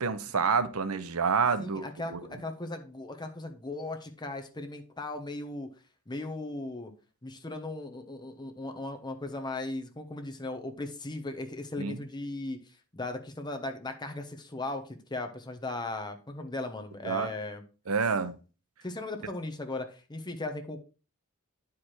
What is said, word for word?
pensado, Sim, planejado. aquela, co- aquela coisa, gó- aquela coisa gótica, experimental, meio, meio misturando um- um- um- um- uma, uma coisa mais, como, como eu disse, né, opressiva, e- esse elemento Sim. de, da, da questão da, da, da carga sexual, que, que é a personagem da. Como é que é o nome dela, mano? Da, É, é, esqueci o nome da protagonista agora. Enfim, que ela tem com.